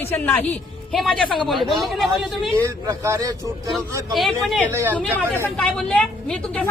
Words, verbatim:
नाही हे माझ्या संग बोलले बोलले की नाही बोलले तुम्ही प्रकारे शूट करत तुम्ही माझ्या संग काय बोलले मी तुमच्या